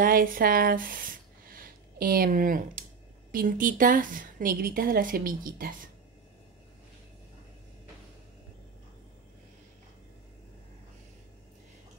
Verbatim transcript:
esas eh, pintitas negritas de las semillitas.